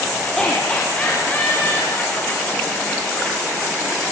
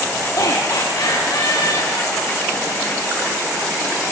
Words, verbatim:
(no speech)